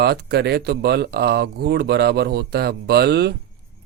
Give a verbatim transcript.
बात करें तो बल आघूर्ण बराबर होता है बल